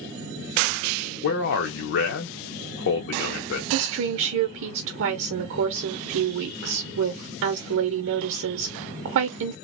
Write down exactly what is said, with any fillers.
Where are you, Rad? Called the young inventor. This dream she repeats twice in the course of a few weeks, with, as the lady notices, quite